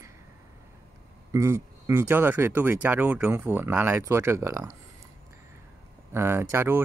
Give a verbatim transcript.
你你交的税都被加州政府拿来做这个了。呃，加州